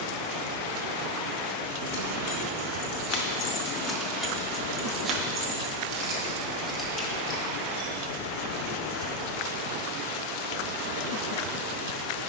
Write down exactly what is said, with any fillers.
(no speech)